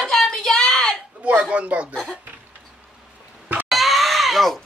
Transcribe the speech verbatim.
Come me yard. The boy gun back there. No.